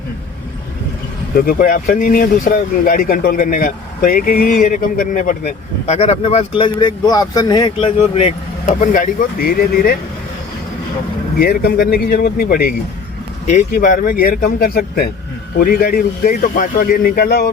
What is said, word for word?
क्योंकि कोई ऑप्शन ही नहीं है दूसरा गाड़ी कंट्रोल करने का, तो एक ही गियर कम करने पड़ते हैं। अगर अपने पास क्लच ब्रेक दो ऑप्शन है, क्लच और ब्रेक, तो अपन गाड़ी को धीरे धीरे गियर कम करने की जरूरत नहीं पड़ेगी, एक ही बार में गियर कम कर सकते हैं। पूरी गाड़ी रुक गई तो पांचवा गियर निकाला और